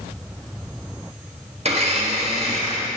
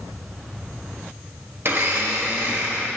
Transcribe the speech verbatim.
(no speech)